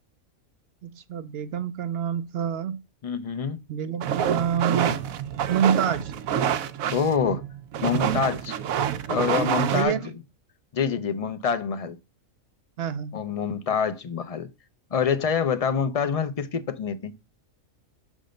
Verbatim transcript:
अच्छा, बेगम का नाम था। हम्म हम्म। बेगम का नाम मुमताज। ओह, मुमताज। और वह सही है मुमताज। ना? जी जी जी, मुमताज महल। हाँ हाँ। ओ मुमताज महल। और अच्छा, यह बता, मुमताज महल किसकी पत्नी थी?